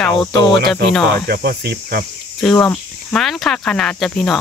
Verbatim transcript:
เก่าโตจ้ะพี่น้องเจ้าพ่อสิบครับถือว่าม้านค่าขนาดจ้ะพี่น้อง